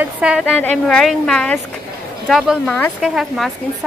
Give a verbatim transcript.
Headset and I'm wearing mask, double mask. I have mask inside.